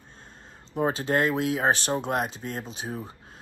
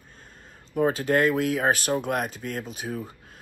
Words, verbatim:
Lord, today we are so glad to be able to